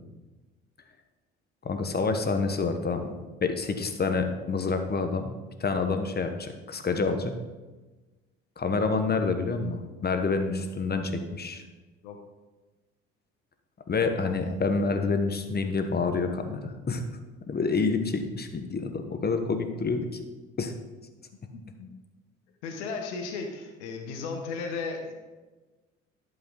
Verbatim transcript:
Kanka savaş sahnesi var, tamam. Sekiz tane mızraklı adam bir tane adamı şey yapacak. Kıskacı alacak. Kameraman nerede biliyor musun? Merdivenin üstünden çekmiş. Yok. Ve hani ben merdivenin üstündeyim diye bağırıyor kamera. Hani böyle eğilip çekmiş bildiğin adam. O kadar komik duruyordu ki. Mesela şey şey e, Vizontelere